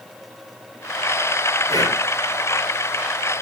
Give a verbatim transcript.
(no speech)